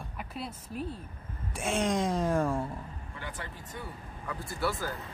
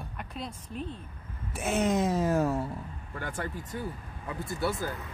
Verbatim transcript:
I couldn't sleep. Damn. But that's I P two. I P two does that.